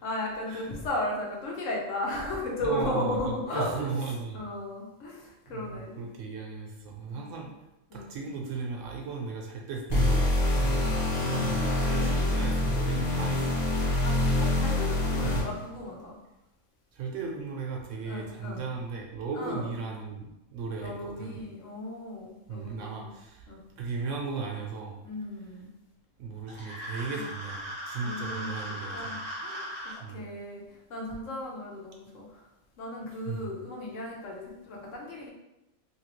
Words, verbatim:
아 약간 좀 흡사해서 약간 똘끼가 있다. 그쵸? 어, 어 그러네. 그렇게 얘기하긴 했어. 항상 딱 지금도 들으면 아 이거는 내가 잘 때 잘 때 듣는 노래가 되게 응, 잔잔한데 러브미라는 응. 노래가 있거든. 오. 근데 아마 응. 그렇게 유명한 건 아니어서 음. 모르는데 되게 잔잔해. 진짜 잔잔한 노래라서. 오케이. 난 잔잔한 노래도 너무 좋아. 나는 그 음. 음악 얘기하니까 이제 좀 약간 딴 길이